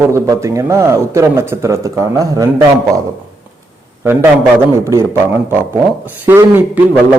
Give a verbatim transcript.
போகிறது பார்த்தீங்கன்னா உத்திர நட்சத்திரத்துக்கான ரெண்டாம் பாதம் ரெண்டாம் பாதம் எப்படி இருப்பாங்கன்னு பார்ப்போம். சேமிப்பில் வல்ல